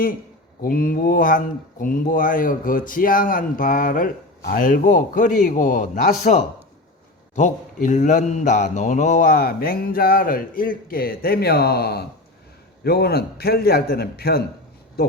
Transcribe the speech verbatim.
공부한 공부하여 그 지향한 바를 알고 그리고 나서 독 읽는다 논어와 맹자를 읽게 되면, 요거는 편리할 때는 편, 또